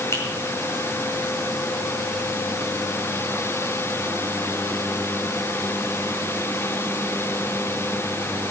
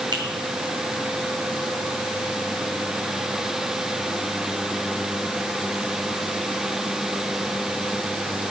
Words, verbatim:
(no speech)